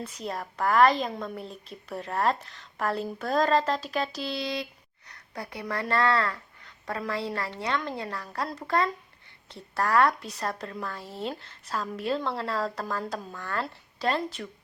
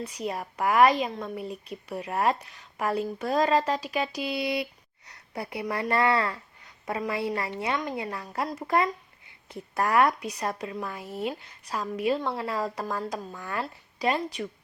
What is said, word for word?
Siapa yang memiliki berat paling berat adik-adik? Bagaimana? Permainannya menyenangkan bukan? Kita bisa bermain sambil mengenal teman-teman dan juga